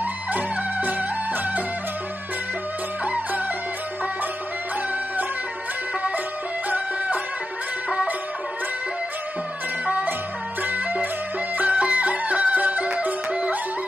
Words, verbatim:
(no speech)